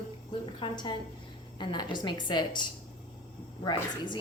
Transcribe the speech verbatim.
gluten content, and that just makes it rise easy.